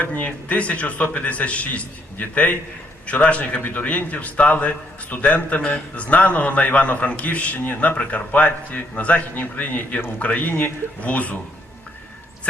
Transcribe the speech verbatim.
Сьогодні тисяча сто п'ятдесят шість дітей, вчорашніх абітурієнтів, стали студентами знаного на Івано-Франківщині, на Прикарпатті, на Західній Україні і в Україні вузу.